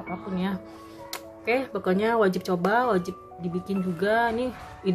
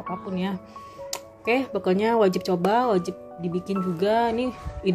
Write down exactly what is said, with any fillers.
apapun ya. Oke, pokoknya wajib coba, wajib dibikin juga. Nih